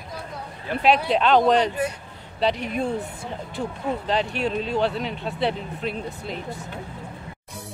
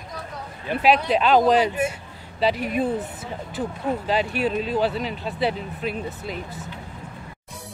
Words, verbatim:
In fact, there are words that he used to prove that he really wasn't interested in freeing the slaves.